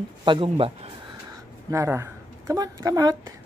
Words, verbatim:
Pagong ba? Nara, come on, come out.